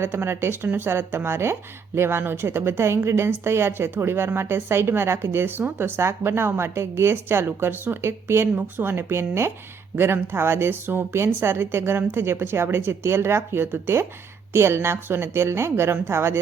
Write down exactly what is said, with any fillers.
તમારા ટેસ્ટ અનુસાર જ તમારે લેવાનું છે। તો બધા ઇન્ગ્રીડિયન્ટ્સ તૈયાર છે, થોડીવાર માટે સાઈડમાં રાખી દઈશું। તો શાક બનાવવા માટે ગેસ ચાલુ કરશું, એક પેન મૂકશું અને પેનને ગરમ થવા દઈશું। પેન સારી રીતે ગરમ થઈ જાય પછી આપણે જે તેલ રાખ્યું હતું તે તેલ નાખશું અને તેલને ગરમ થવા દઈશું।